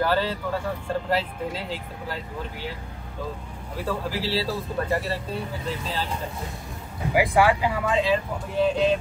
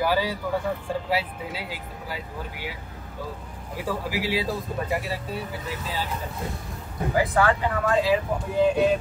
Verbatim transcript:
जा रहे हैं थोड़ा सा सरप्राइज देने, एक सरप्राइज और भी है, तो अभी तो अभी के लिए तो उसको बचा के रखते हैं, फिर देखते हैं आगे चलते हैं। भाई साथ में हमारे एयर